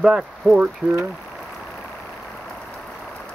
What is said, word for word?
Back porch here.